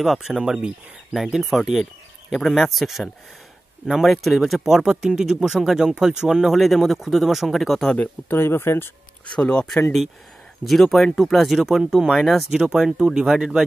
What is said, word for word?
Option number B nineteen forty eight. এরপরে math section number একচল্লিশ বলছে পরপর তিনটি যুগ্ম সংখ্যা যোগফল চুয়ান্ন হলে এদের মধ্যে ক্ষুদ্রতম সংখ্যাটি কত হবে? উত্তর হয়ে যাবে ফ্রেন্ডস ষোলো, option D zero point two plus zero point two minus zero point two divided by